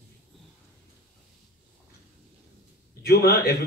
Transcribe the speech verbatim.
Juma, every